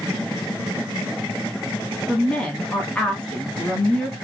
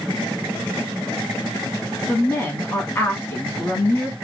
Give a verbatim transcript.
The men are acting for a mere